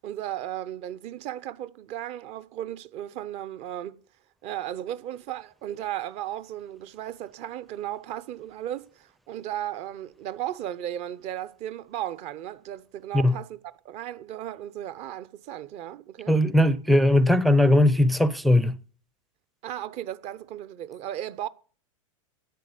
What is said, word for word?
unser ähm, Benzintank kaputt gegangen aufgrund äh, von einem ähm, ja, also Riffunfall. Und da war auch so ein geschweißter Tank, genau passend und alles. Und da, ähm, da brauchst du dann wieder jemanden, der das dir bauen kann, ne? Dass der genau Ja. passend da reingehört und so. Ja, ah, interessant, ja, okay. Also, nein, äh, mit Tankanlage meine ich die Zapfsäule. Ah, okay, das ganze komplette Ding. Aber ihr baut